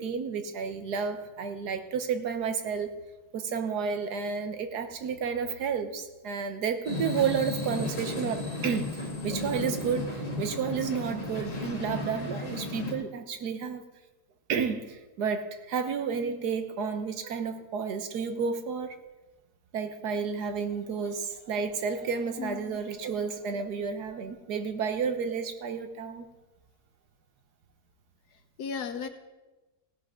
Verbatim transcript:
routine which I love. I like to sit by myself, put some oil, and it actually kind of helps. And there could be a whole lot of conversation on which oil is good, which oil is not good, and blah blah blah, which people actually have. But have you any take on which kind of oils do you go for? Like while having those light self care massages or rituals whenever you're having, maybe by your village, by your town. Yeah, like